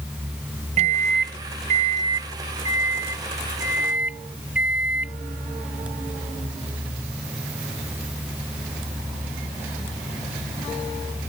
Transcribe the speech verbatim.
(no speech)